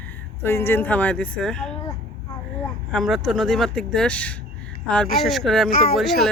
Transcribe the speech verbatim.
তো ইঞ্জিন থামায় দিছে। আমরা তো নদীমাতৃক দেশ, আর বিশেষ করে আমি তো বরিশালে